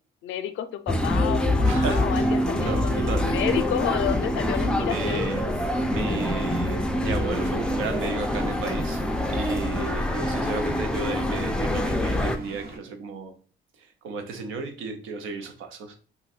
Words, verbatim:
¿Médico tu papá o mi hermano o alguien así? ¿Médico o de dónde salió esa inspiración? Mi, mi abuelo fue un gran médico acá en el país y sinceramente yo de que quiero un día quiero ser como, como este señor y quiero seguir sus pasos.